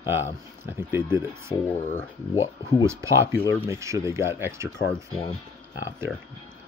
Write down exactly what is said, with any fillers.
Um, I think they did it for what who was popular, make sure they got extra card form out there.